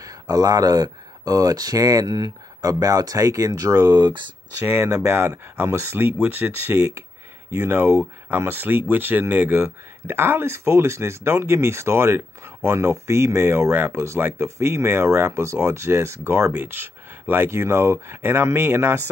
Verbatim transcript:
a lot of uh, chanting about taking drugs, chanting about I'ma sleep with your chick, you know, I'ma sleep with your nigga. All this foolishness. Don't get me started on the female rappers. Like, the female rappers are just garbage. Like, you know, and I mean, and I say